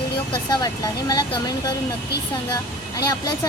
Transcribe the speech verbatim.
video कसा वाटला हे मला कमेंट करून नक्कीच सांगा आणि आपल्या